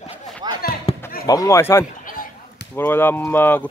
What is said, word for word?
Bóng ngoài sân. Vừa rồi là